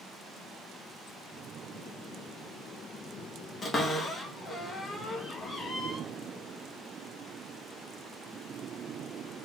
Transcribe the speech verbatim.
(no speech)